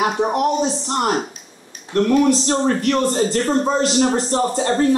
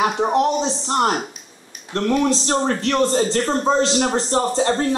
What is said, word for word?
After all this time, the moon still reveals a different version of herself to every night.